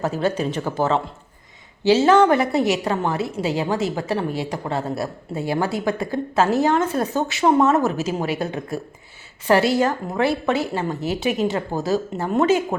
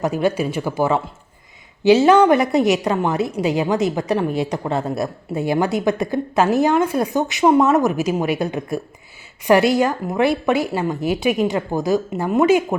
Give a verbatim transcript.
பதிவில் தெரிஞ்சுக்க போகிறோம். எல்லா விளக்கும் ஏற்றுற மாதிரி இந்த யம தீபத்தை நம்ம ஏற்றக்கூடாதுங்க. இந்த யம தீபத்துக்கு தனியான சில சூக்ஷ்மமான ஒரு விதிமுறைகள் இருக்குது. சரியாக முறைப்படி நம்ம ஏற்றுகின்ற போது நம்முடைய